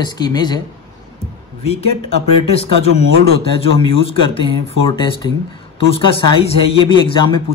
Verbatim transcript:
इसकी इमेज है। वीकेट अपरेटिस का जो मोल्ड होता है जो हम यूज करते हैं फॉर टेस्टिंग, तो उसका साइज है, ये भी एग्जाम में